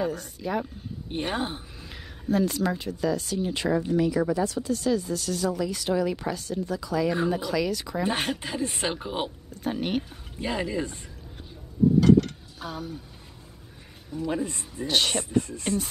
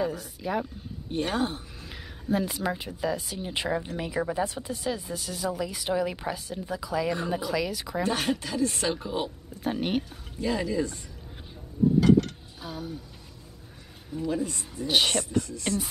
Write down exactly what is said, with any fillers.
is. Yep. Yeah. And then it's marked with the signature of the maker, but that's what this is. This is a lace doily pressed into the clay, and cool. then the clay is crimped. That, that is so cool. Isn't that neat? Yeah, it is. Um, and what is this? Chip. This is